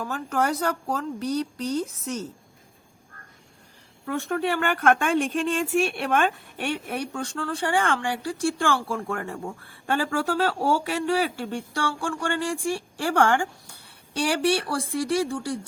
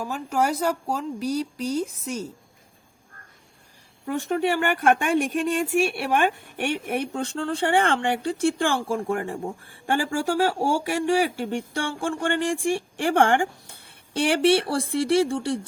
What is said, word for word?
সমান toys of কোণ BPC. প্রশ্নটি আমরা খাতায় লিখে নিয়েছি। এবার এই এই প্রশ্ন অনুসারে আমরা একটি চিত্র অঙ্কন করে নেব। তাহলে প্রথমে ও কেন্দ্র একটি বৃত্ত অঙ্কন করে নিয়েছি। এবার এ বি ও সিডি দুটি